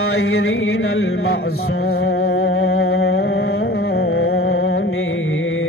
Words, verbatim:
المعصوم